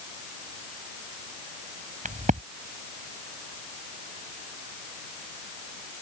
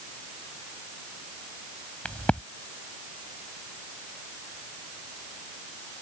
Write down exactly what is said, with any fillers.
(no speech)